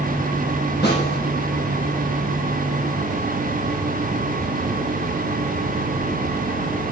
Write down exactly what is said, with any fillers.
(no speech)